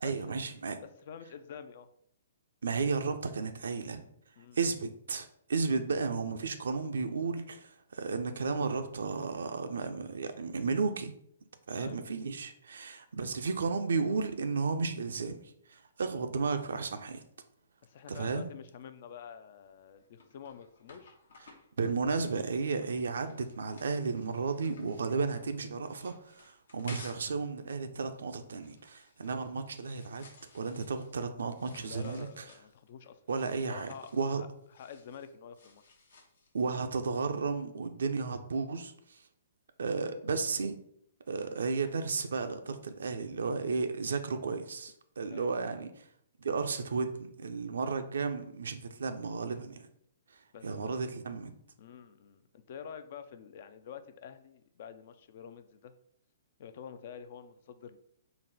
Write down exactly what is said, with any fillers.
ايوه ماشي، ما, بس فيها مش الزامي اه. ما هي الرابطه كانت قايله مم. اثبت اثبت بقى، ما هو مفيش قانون بيقول آه، ان كلام الرابطه ما- ما- يعني ملوكي، انت فاهم؟ ايوه. مفيش. بس في قانون بيقول ان هو مش الزامي. اخبط دماغك في احسن حيط. بس احنا انت بقى دلوقتي فاهم؟ مش هاممنا بقى يخصموا ولا ما يخصموش. بالمناسبة هي هي عدت مع الأهلي المرة دي، وغالبا هتمشي رأفة، ومش هيخصموا من الأهلي الثلاث نقط التانيين. إنما الماتش ده هيتعاد، ولا أنت تاخد ثلاث نقط ماتش لا لا لا الزمالك لا، ما تاخدهوش اصلا. ولا أي حاجة، بصراحه وه... حق حق الزمالك ان هو ياخد الماتش. وهتتغرم والدنيا هتبوظ. آه بس آه هي درس بقى لإدارة الأهلي، اللي هو إيه، ذاكره كويس، اللي هو ايوه. يعني دي قرصة ودن، المرة الجاية مش هتتلم غالبا يعني. هي بس المرة دي اتلمت. امم انت ايه رايك بقى في ال... يعني دلوقتي الاهلي بعد ماتش بيراميدز ده يعتبر متهيألي هو المتصدر